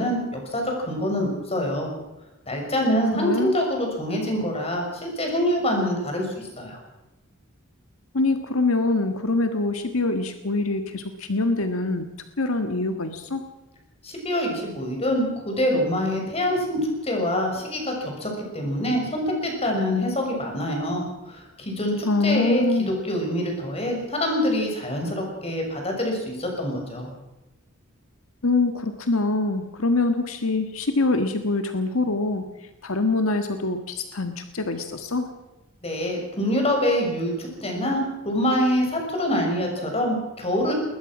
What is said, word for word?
역사적 근거는 없어요. 날짜는 음. 상징적으로 정해진 거라 실제 생일과는 다를 수 있어요. 아니, 그러면 그럼에도 십이월 이십오 일이 계속 기념되는 특별한 이유가 있어? 십이월 이십오 일은 고대 로마의 태양신 축제와 시기가 겹쳤기 때문에 선택됐다는 해석이 많아요. 기존 축제에 아. 기독교 의미를 더해 사람들이 자연스럽게 받아들일 수 있었던 거죠. 어, 그렇구나. 그러면 혹시 십이월 이십오 일 전후로 다른 문화에서도 비슷한 축제가 있었어? 네, 북유럽의 율 축제나 로마의 사투르날리아처럼 겨울을